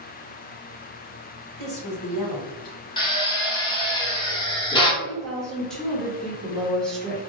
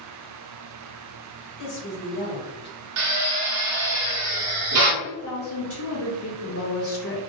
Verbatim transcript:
This was the yellow end. two thousand two hundred feet below us, straight.